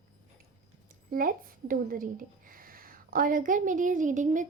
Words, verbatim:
Let's do the reading. और अगर मेरी रीडिंग में